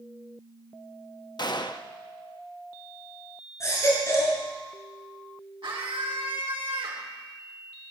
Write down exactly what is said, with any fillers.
(no speech)